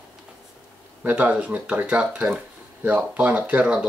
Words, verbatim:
vetäisyysmittari käteen ja painat kerran